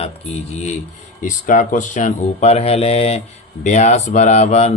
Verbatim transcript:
आप कीजिए। इसका क्वेश्चन ऊपर है ले, व्यास बराबर